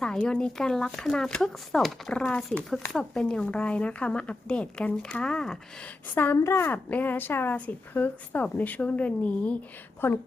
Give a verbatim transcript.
สายนนี้กันลัคนาพฤษภราศีพฤษภเป็นอย่างไรนะคะมาอัปเดตกันค่ะสำหรับนะคะชาวราศีพฤษภในช่วงเดือนนี้ผล